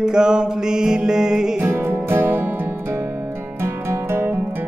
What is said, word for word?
completely.